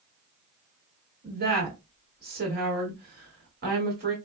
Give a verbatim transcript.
"That," said Howard, "I'm afraid